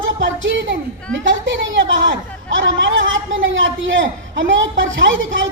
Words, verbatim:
जो पर्ची निकलती नहीं है बाहर और हमारे हाथ में नहीं आती है, हमें एक परछाई दिखाई